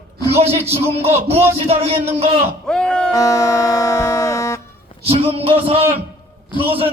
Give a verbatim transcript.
그것이 죽음과 무엇이 다르겠는가? 죽은 것은 그것은